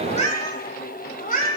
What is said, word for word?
(no speech)